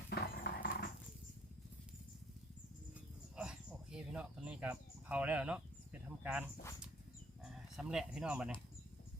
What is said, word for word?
โอเคพี่น้องตอนนี้กับเผาแล้วเนาะจะทำการสำเร็จพี่น้องบัดนี้